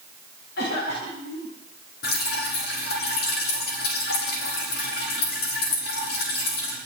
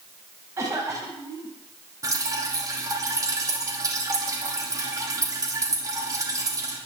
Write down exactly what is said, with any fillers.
(no speech)